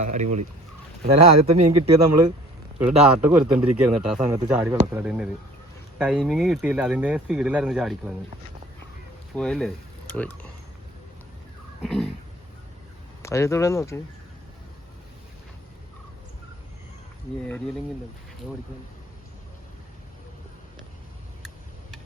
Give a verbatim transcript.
അടിപൊളി. എന്തായാലും ആദ്യത്തെ മീൻ കിട്ടിയത് നമ്മള് ഇവിടെ ഡാർട്ട് കൊരുത്തോണ്ടിരിക്കുകയായിരുന്നു കേട്ടോ. ആ സമയത്ത് ചാടി വെള്ളത്തിലായിട്ട് തന്നെ ഇത് ടൈമിങ് കിട്ടിയില്ല, അതിന്റെ സ്പീഡിലായിരുന്നു ചാടിക്കളഞ്ഞത്. പോയല്ലേ പോയി അതിലൂടെ നോക്കി ഈ ഏരിയയിലെങ്കിലും ഓടിക്കാൻ